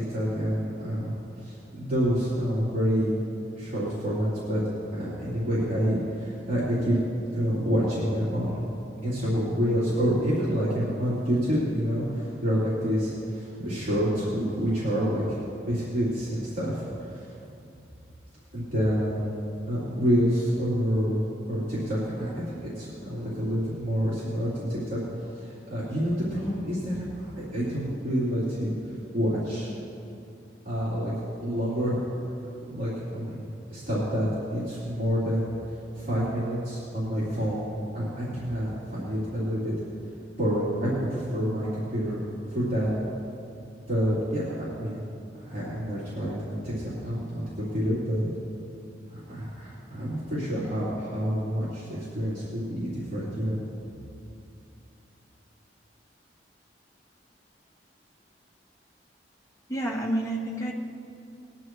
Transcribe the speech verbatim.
It's like uh, uh, those uh, very short formats, but uh, anyway, I I, I keep uh, watching them on Instagram Reels or even like uh, on YouTube. You know, there are like these shorts which are like basically the same stuff. And then uh, Reels or, or TikTok, I think it's uh, like a little bit more similar to TikTok. Uh, you know, the problem is that I, I don't really like to watch uh, like longer, like um, stuff that it's more than five minutes on my phone. Uh, I can uh, find it a little bit boring. I prefer my computer for that. But yeah, I mean, I, I never tried TikTok on, on the computer, but I'm not pretty sure how, how much the experience will be different, you know. Yeah, I mean, I think I'd